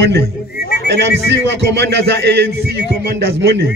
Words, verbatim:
money. And I'm seeing our commanders are A N C commanders money.